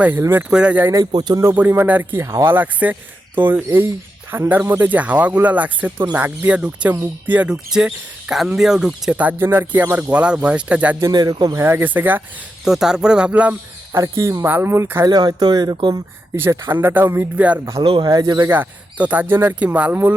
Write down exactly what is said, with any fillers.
Helmet পরে যাই নাই, প্রচণ্ড পরিমাণে আর কি হাওয়া লাগছে। তো এই ঠান্ডার মধ্যে যে হাওয়াগুলো লাগছে তো নাক দিয়ে ঢুকছে, মুখ দিয়ে ঢুকছে, কান দিয়েও ঢুকছে, তার জন্য আর কি আমার গলার ভয়েসটা যার জন্য এরকম হয়ে গেছে গা। তো তারপরে ভাবলাম আর কি মালমূল খাইলে হয়তো এরকম ইসে ঠান্ডাটাও মিটবে আর ভালোও হয়ে যাবে গা। তো তার জন্য আর কি মালমূল